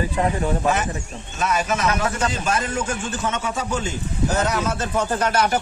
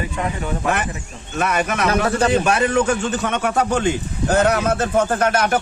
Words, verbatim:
বাড়ির লোকের যদি কোনো কথা বলি এরা আমাদের পথে ঘাটে আটক